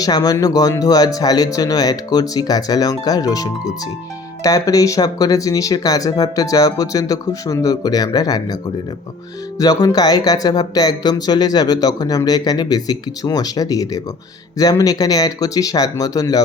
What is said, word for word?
সামান্য গন্ধ আর ঝালের জন্য অ্যাড করছি কাঁচা লঙ্কা আর রসুন কুচি। তারপরে এই সব কটা জিনিসের কাঁচা ভাবটা যাওয়া পর্যন্ত খুব সুন্দর করে আমরা রান্না করে নেব। যখন কায়ের কাঁচা ভাবটা একদম চলে যাবে তখন আমরা এখানে বেসিক কিছু মশলা দিয়ে দেব। যেমন এখানে অ্যাড করছি স্বাদ মতন